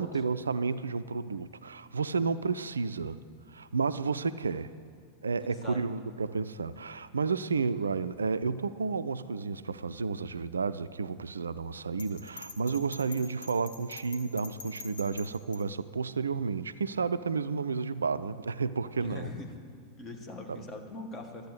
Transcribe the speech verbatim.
de lançamento de um produto. Você não precisa, mas você quer. É, é curioso para pensar. Mas assim, Ryan, é, eu estou com algumas coisinhas para fazer, umas atividades aqui, eu vou precisar dar uma saída, mas eu gostaria de falar contigo e darmos continuidade a essa conversa posteriormente. Quem sabe até mesmo numa mesa de bar, né? Por que não? Quem sabe, quem sabe tomar um café.